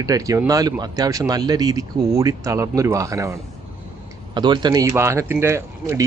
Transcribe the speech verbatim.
ായിരിക്കും, എന്നാലും അത്യാവശ്യം നല്ല രീതിക്ക് ഓടി തളർന്നൊരു വാഹനമാണ്. അതുപോലെ തന്നെ ഈ വാഹനത്തിൻ്റെ